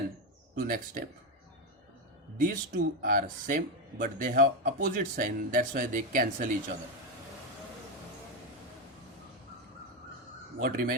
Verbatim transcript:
to next step. These two are same, but they have opposite sign. That's why they cancel each other. What remains?